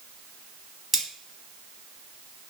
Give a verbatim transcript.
(no speech)